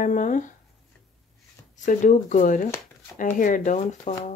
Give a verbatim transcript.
So do good. I hear downfall.